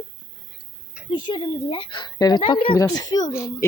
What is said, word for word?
Üşüyorum diye. Evet ben bak biraz. Üşüyorum.